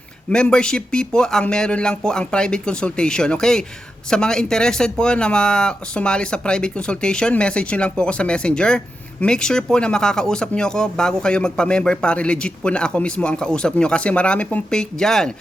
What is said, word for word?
Membership fee po ang meron lang po ang private consultation. Okay? Sa mga interested po na sumali sa private consultation, message nyo lang po ako sa Messenger. Make sure po na makakausap nyo ako bago kayo magpa-member para legit po na ako mismo ang kausap nyo. Kasi marami pong fake dyan.